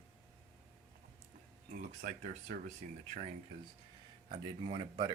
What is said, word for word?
It looks like they're servicing the train because I didn't want to butt it